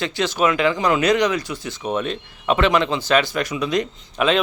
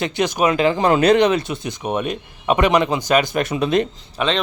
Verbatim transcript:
Check చేసుకోవాలంటే కనుక మనం నేరుగా వెళ్ళి చూసి తీసుకోవాలి. అప్పుడే మనకు కొంత సాటిస్ఫాక్షన్ ఉంటుంది. అలాగే